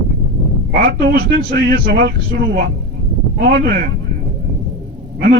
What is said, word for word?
बात तो उस दिन से ये सवाल शुरू हुआ और मैंने